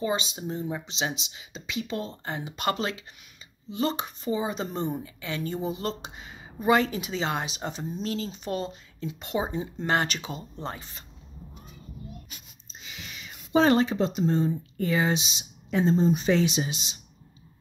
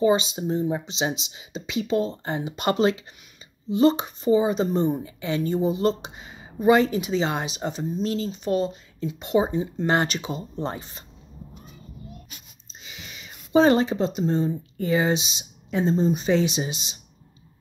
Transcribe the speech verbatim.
course, the moon represents the people and the public. Look for the moon, and you will look right into the eyes of a meaningful, important, magical life. What I like about the moon is, and the moon phases,